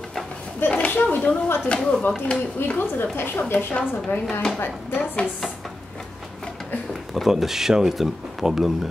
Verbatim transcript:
The, the shell, we don't know what to do about it. We, we go to the pet shop, their shells are very nice, but theirs is... I thought the shell is the problem.